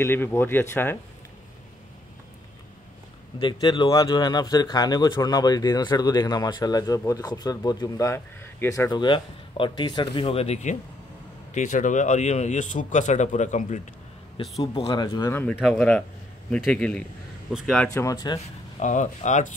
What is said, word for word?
के लिए भी बहुत ही अच्छा है। देखते हैं लोहा जो है ना सिर्फ खाने को छोड़ना, बड़ी डिनर सेट को देखना माशाल्लाह जो है बहुत ही खूबसूरत, बहुत ही उम्दा है। ये सेट हो गया और टी शर्ट भी हो गया, देखिए टी शर्ट हो गया। और ये ये सूप का सेट है पूरा कंप्लीट, ये सूप वगैरह जो है ना मीठा वगैरह मीठे के लिए, उसके आठ चम्मच है और आठ